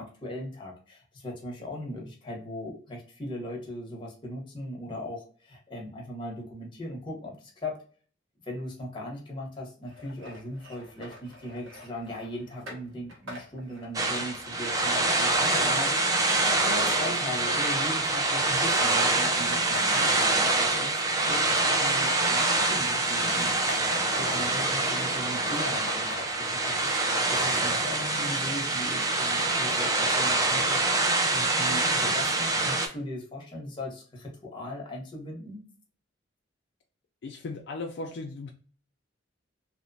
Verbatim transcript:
aktuellen Tag. Das wäre zum Beispiel auch 'ne Möglichkeit, wo recht viele Leute so was benutzen oder auch, ähm, einfach mal dokumentieren und gucken, ob das klappt. Wenn du es noch gar nicht gemacht hast, natürlich auch sinnvoll, vielleicht nicht direkt zu sagen: „Ja, jeden Tag unbedingt 'ne Stunde lang Journal zu dir zu machen.“ Kannst du dir das vorstellen, das als Ritual einzubinden? Ich finde alle Vorschläge, die du